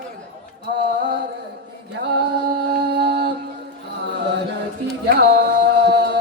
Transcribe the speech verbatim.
आरती घ्या, आरती घ्या.